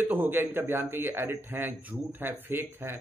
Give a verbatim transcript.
तो हो गया इनका बयान कि ये एडिट हैं, झूठ है, फेक है।